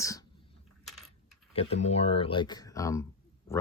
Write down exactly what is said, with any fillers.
get the more like um